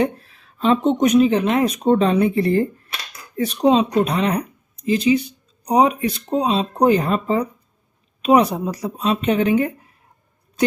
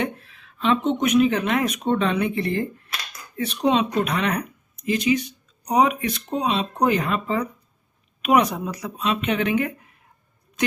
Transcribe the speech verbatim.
आपको कुछ नहीं करना है। इसको डालने के लिए इसको आपको उठाना है ये चीज़, और इसको आपको यहाँ पर थोड़ा सा मतलब आप क्या करेंगे